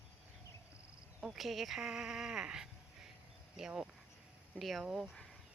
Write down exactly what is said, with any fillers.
โอเคค่ะเดี๋ยวเดี๋ยว